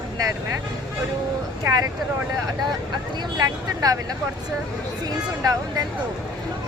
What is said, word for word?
ഉണ്ടായിരുന്നത്. ഒരു character role അത് അത്രയും ലെങ്ത് ഉണ്ടാവില്ല, കുറച്ച് സീൻസ് ഉണ്ടാവും, ദെൻ പോകും.